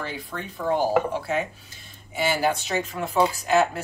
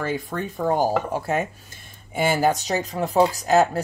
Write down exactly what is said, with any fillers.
a free-for-all, okay? And that's straight from the folks at Miss